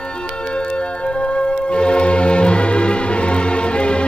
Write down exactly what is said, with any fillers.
(no speech)